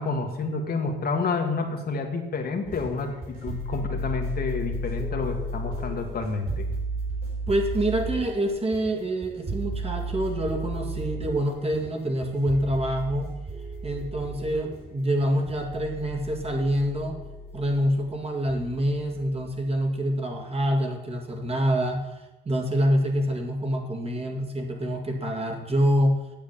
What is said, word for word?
conociendo que mostrar una, una personalidad diferente o una actitud completamente diferente a lo que está mostrando actualmente? Pues mira que ese, eh, ese muchacho yo lo conocí de buenos términos, tenía su buen trabajo, entonces llevamos ya tres meses saliendo, renunció como al mes, entonces ya no quiere trabajar, ya no quiere hacer nada, entonces las veces que salimos como a comer siempre tengo que pagar yo,